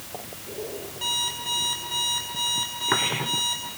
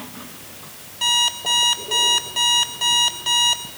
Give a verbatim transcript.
(no speech)